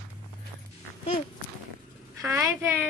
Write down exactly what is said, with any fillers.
Hi friends.